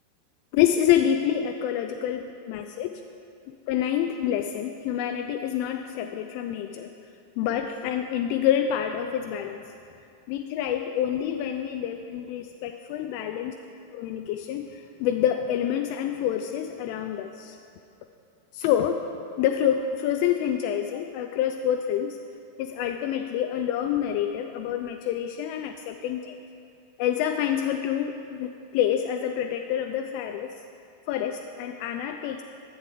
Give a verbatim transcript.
This is a deeply ecological message. The ninth lesson, humanity is not separate from nature, but an integral part of its balance. We thrive only when we live in respectful, balanced communication with the elements and forces around us. So, the Fro- Frozen franchisee across both films is ultimately a long narrative about maturation and accepting change. Elsa finds her true place as a protector of the forest, forest and Anna takes